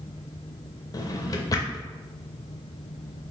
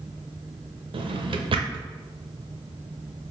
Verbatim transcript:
(no speech)